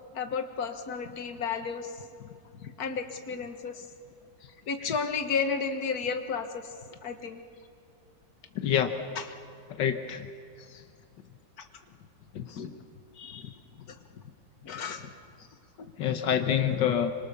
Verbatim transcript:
about personality, values, and experiences, which only gained in the real classes, I think. Yeah, right. Yes, I think. Uh,